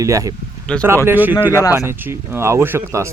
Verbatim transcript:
आहे. तर आपल्या शेतीला पाण्याची आवश्यकता असते.